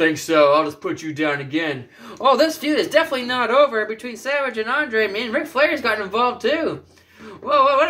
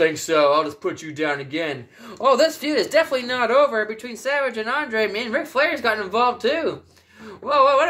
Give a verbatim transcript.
think so. I'll just put you down again. Oh, this feud is definitely not over between Savage and Andre. I mean, Ric Flair's gotten involved too. Whoa, whoa, what?